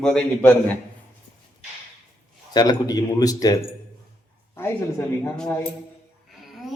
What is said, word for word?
போதே இங்க பாருங்க செல்லக்குட்டிக்கு முழிச்சிட்டாரு. ஹாய் சொல்லு சாமி. ஹாய்.